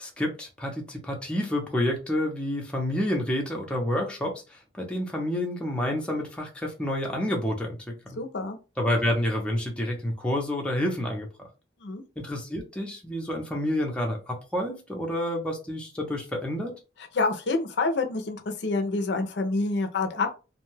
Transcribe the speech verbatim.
Es gibt partizipative Projekte wie Familienräte oder Workshops, bei denen Familien gemeinsam mit Fachkräften neue Angebote entwickeln. Super. Dabei werden ihre Wünsche direkt in Kurse oder Hilfen eingebracht. Mhm. Interessiert dich, wie so ein Familienrat abläuft oder was dich dadurch verändert? Ja, auf jeden Fall würde mich interessieren, wie so ein Familienrat abläuft.